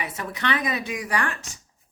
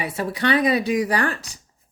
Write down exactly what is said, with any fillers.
So we're kind of going to do that